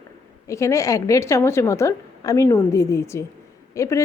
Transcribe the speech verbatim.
এখানে এক দেড় চামচের মতন আমি নুন দিয়ে দিয়েছি। এরপরে